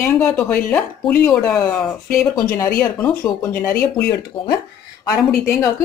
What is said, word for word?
தேங்காய் தொகையில் புளியோட ஃப்ளேவர் கொஞ்சம் நிறைய இருக்கணும். ஸோ கொஞ்சம் நிறைய புளி எடுத்துக்கோங்க. அரைமுடி தேங்காய்க்கு